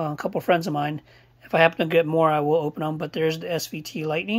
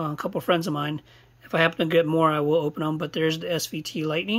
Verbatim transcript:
a couple friends of mine. If I happen to get more, I will open them. But there's the S V T Lightning.